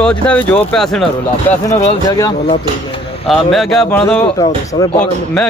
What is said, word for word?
तो जिदा भी जो पैसे ना रोला पैसे ना रोल थे गया आ मैं क्या बना दो मैं